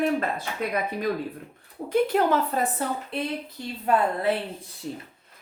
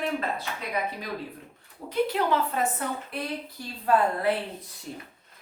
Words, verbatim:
Lembrar, deixa eu pegar aqui meu livro. O que que é uma fração equivalente?